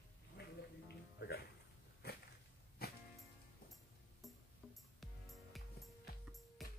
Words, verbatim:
Okay.